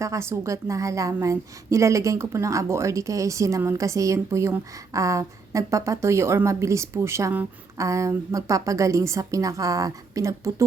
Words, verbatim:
kakasugat na halaman, nilalagyan ko po ng abo or di kaya cinnamon kasi yun po yung uh, nagpapatuyo or mabilis po siyang uh, magpapagaling sa pinaka pinagputulan